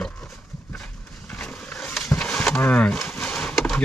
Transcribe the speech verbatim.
All right.